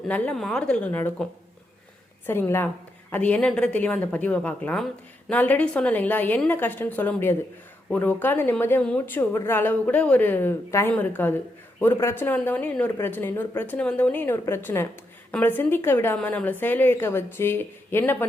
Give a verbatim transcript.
நல்ல மாறுதல்கள் நடக்கும். சரிங்களா? அது என்னன்ற தெளிவாக அந்த பதிவை பார்க்கலாம். நான் ஆல்ரெடி சொன்னேன் இல்லைங்களா, என்ன கஷ்டம்னு சொல்ல முடியாது. ஒரு உட்காந்து நிம்மதியாக மூச்சு விடுற அளவு கூட ஒரு டைம் இருக்காது. ஒரு பிரச்சனை வந்தவொடனே இன்னொரு பிரச்சனை, இன்னொரு பிரச்சனை வந்தவொடனே இன்னொரு பிரச்சனை, நம்மளை சிந்திக்க விடாமல் நம்மளை செயலிழக்க வச்சு என்ன பண்ண